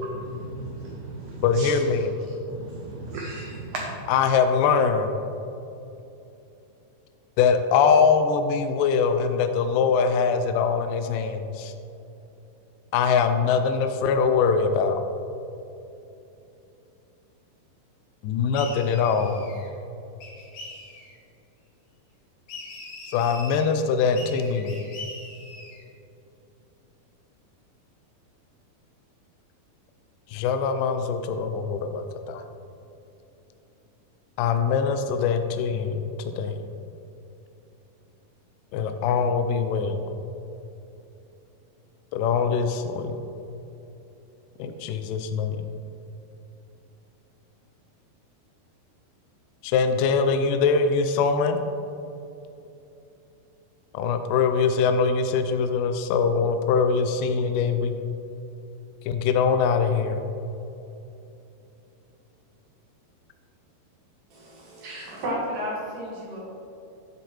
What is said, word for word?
But hear me, I have learned that all will be well and that the Lord has it all in his hands. I have nothing to fret or worry about. Nothing at all. So I minister that to you. I minister that to you today. That all will be well. That all is well. In Jesus' name. Chantel, are you there? You sowing? I want to pray over your seed. I know you said you was going to sow. I want to pray over your seed, and then we can get on out of here. Prophet, I'll send you